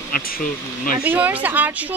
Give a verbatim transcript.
আটশো নয়শো আটশো